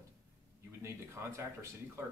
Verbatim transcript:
you would need to contact our city clerk